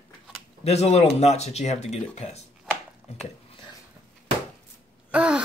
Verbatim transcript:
There's a little notch that you have to get it past. Okay. Ugh.